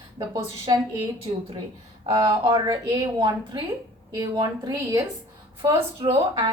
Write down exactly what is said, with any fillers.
the position A two three uh, or A one three. A one three is first row and